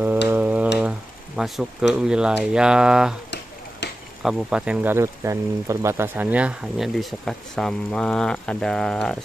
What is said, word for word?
eh, masuk ke wilayah Kabupaten Garut, dan perbatasannya hanya disekat sama ada